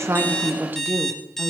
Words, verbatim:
trying to think what to do.